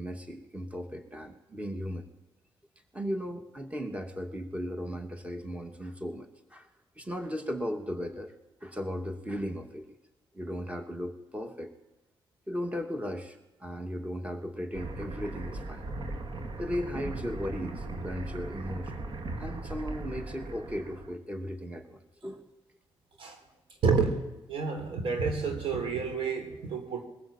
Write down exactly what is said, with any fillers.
messy, imperfect, and being human. And you know, I think that's why people romanticize monsoon so much. It's not just about the weather, it's about the feeling of release. You don't have to look perfect, you don't have to rush, and you don't have to pretend everything is fine. The rain hides your worries, blends your emotions, and somehow makes it okay to feel everything at once. Yeah, that is such a real way to put